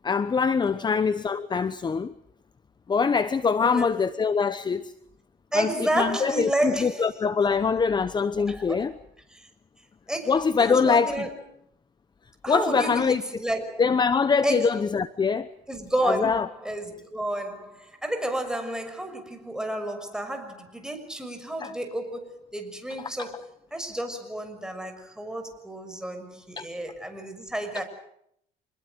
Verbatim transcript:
I'm planning on trying it sometime soon. But when I think of how much they sell that shit, and you can get Exactly. a Like simple pasta for like hundred and something k. What if I don't like it? imagine What how if I would you cannot eat eat it? it? Like Then my hundred k just disappear. it's gone. Azar. It's gone. I think about that. I'm like, how do people order lobster? How do, do they chew it? How do they open? They drink some. I should just wonder, like, what goes on here. I mean, is this how you got?